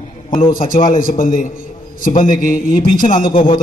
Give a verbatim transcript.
సచివాలయ సిబ్బంది సిబ్బందికి ఈ పింఛన్ అందుకోబోతున్నారు.